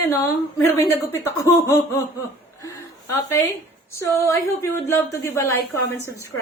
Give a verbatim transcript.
Ano, meron may nagupit ako. Okay? So, I hope you would love to give a like, comment, subscribe.